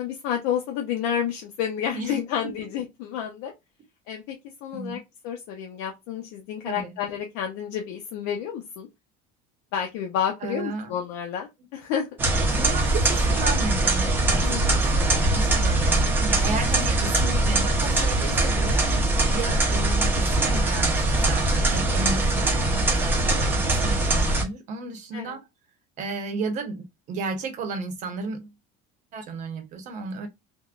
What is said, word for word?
bir saat olsa da dinlermişim seni gerçekten diyecektim ben de. Eee, peki son Hı hı. olarak bir soru sorayım. Yaptığın, çizdiğin Tabii. karakterlere kendince bir isim veriyor musun? Belki bir bağ kuruyor musun Eee onlarla? Ya, hiç isim vermiyorum açıkçası. Eee, hani, eğer, hani, isim vermek ya şöyle seviyorum ya, eee, isim önermek sadece. Hani, onun dışında zaten isim veriyorumdur. Onun Evet. dışında, eee, ya da gerçek olan insanların yapıyorsam onu